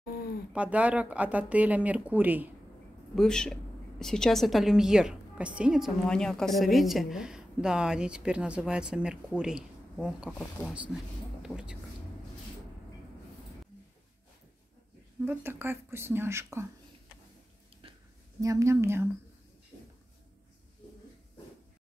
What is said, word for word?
Подарок от отеля Меркурий. Бывший. Сейчас это Люмьер гостиница, но они, оказывается, видите, да, они теперь называются Меркурий. О, какой классный тортик. Вот такая вкусняшка. Ням-ням-ням.